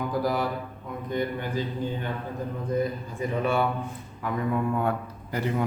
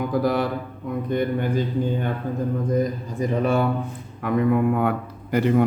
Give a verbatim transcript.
অঙ্কদার অঙ্কের ম্যাজিক নিয়ে আপনাদের মাঝে হাজির হলাম। আমি মোহাম্মদ রিমন।